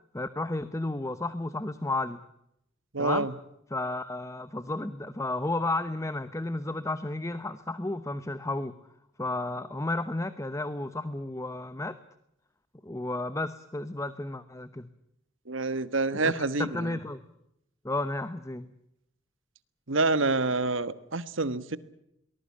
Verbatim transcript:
فراح يقتلوا صاحبه، صاحبه اسمه علي. تمام. اه. ف... فالظابط ده- فهو بقى علي الامام هيكلم الظابط ده عشان يجي يلحق صاحبه، فمش هيلحقوه. فهم يروحوا هناك يلاقوا صاحبه آه، مات. وبس خلص بقى الفيلم على كده. يعني ده انت نهاية بتحب حزينة افلام ايه يعني. طيب؟ اه، نهاية حزين. لا أنا أحسن فيلم